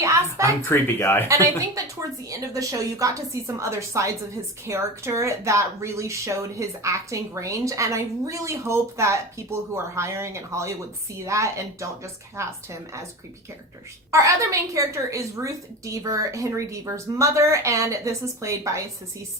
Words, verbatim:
aspect. I'm a creepy guy. And I think that towards the end of the show, you got to see some other sides of his character that really showed his acting range. And I really hope that people who are hiring in Hollywood see that and don't just cast him as creepy characters. Our other main character is Ruth Deaver, Henry Deaver's mother, and this is played by Sissy